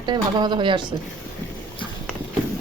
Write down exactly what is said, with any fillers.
ভাজা ভাজা হয়ে আসছে।